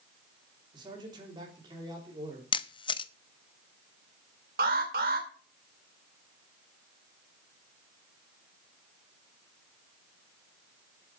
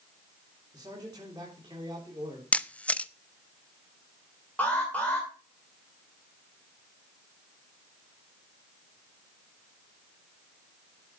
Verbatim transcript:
The sergeant turned back to carry out the order.